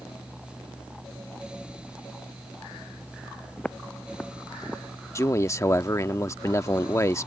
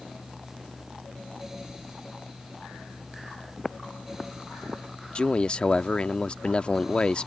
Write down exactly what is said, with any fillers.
Joyous, however, in the most benevolent ways.